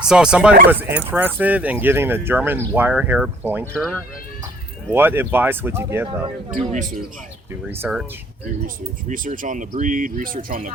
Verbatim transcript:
So if somebody was interested in getting a German wire-haired pointer, what advice would you give them? Do research. Do research? Do research. Research on the breed, research on the